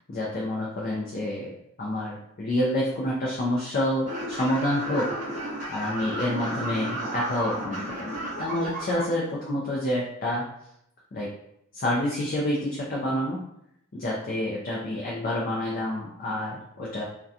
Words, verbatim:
যাতে মনে করেন যে আমার রিয়াল লাইফ কোনো একটা সমস্যাও সমাধান হোক, আর আমি এর মাধ্যমে টাকাও কামাইতে পারি। তো আমার ইচ্ছা আছে প্রথমত যে একটা লাইক সার্ভিস হিসেবেই কিছু একটা বানানো। যাতে ওটা আমি একবার বানাইলাম আর ওটা